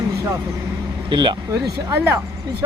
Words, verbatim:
വിശ്വാസം ഇല്ല ഒരു അല്ല